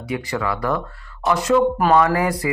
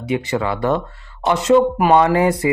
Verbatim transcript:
ಅಧ್ಯಕ್ಷರಾದ ಅಶೋಕ್ ಮಾನೆ